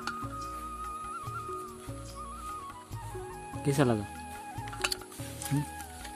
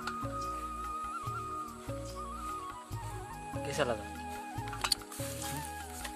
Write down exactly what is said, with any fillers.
कैसा लगा?